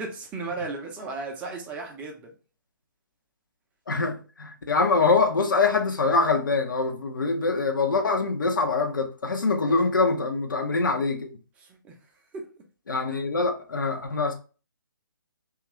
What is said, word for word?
بس ان مرة يلبسها ولا صحي صياح جدا. يا عم هو بص اي حد صياع غلبان هو بي- بي- والله العظيم بيصعب عليا بجد بحس ان كلهم كده مت- متآمرين عليه كده يعني لا لا آه، احنا